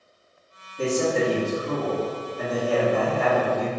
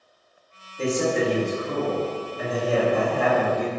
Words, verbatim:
They said that he was cruel, and that he had a bad habit of using